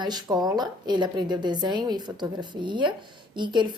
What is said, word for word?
na escola, ele aprendeu desenho e fotografia, e que ele